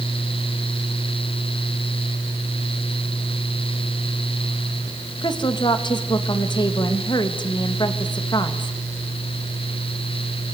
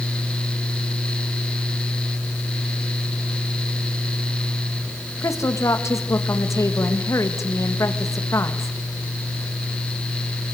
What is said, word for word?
Crystal dropped his book on the table and hurried to me in breathless surprise.